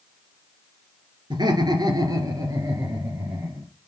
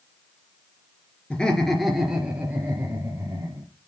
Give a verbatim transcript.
(no speech)